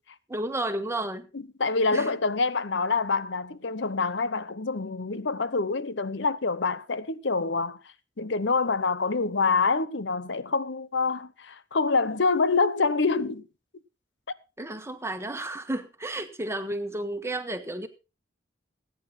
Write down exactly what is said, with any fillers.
Đúng rồi, đúng rồi. Tại vì là lúc nãy tớ nghe bạn nói là bạn là thích kem chống nắng hay bạn cũng dùng mỹ phẩm các thứ ấy, thì tớ nghĩ là kiểu bạn sẽ thích kiểu à, những cái nơi mà nó có điều hòa ấy, thì nó sẽ không ờ, không làm trôi mất lớp trang điểm. À, không phải đâu. Chỉ là mình dùng kem để kiểu như